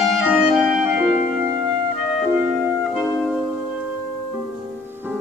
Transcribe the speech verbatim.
(no speech)